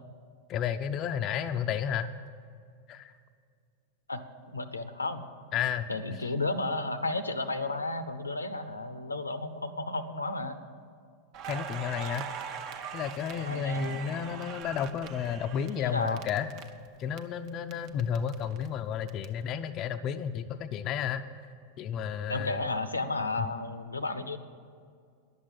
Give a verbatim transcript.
Kể về cái đứa hồi nãy mượn tiền á hả? À, mượn tiền không? À, Kể chỉ cái đứa mà hay nói chuyện giờ này mà, còn cái đứa đấy hả, lâu rồi không không không không, không nói mà. hay nói chuyện dạo này hả? Thế là cái như này thì nó nó nó, nó đâu có gọi là độc biến gì đâu mà Nào, kể. Kiểu nó nó nó, nó bình thường quá, còn nếu mà gọi là chuyện để đáng để kể độc biến thì chỉ có cái chuyện đấy à. Chuyện mà em kể là xem mà đứa bạn ấy như